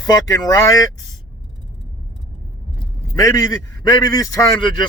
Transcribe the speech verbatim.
fucking riots. Maybe the, maybe these times are just